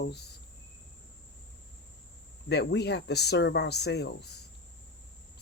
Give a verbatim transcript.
that we have to serve ourselves.